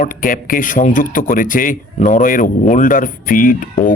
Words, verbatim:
ক্যাপকে সংযুক্ত করেছে নরওয়ের ওল্ডার ফিড ও